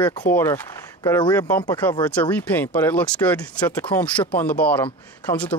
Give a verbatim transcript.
rear quarter. Got a rear bumper cover. It's a repaint, but it looks good. It's got the chrome strip on the bottom. Comes with the